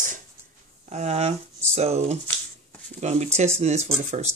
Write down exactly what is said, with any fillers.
Uh, so we're going to be testing this for the first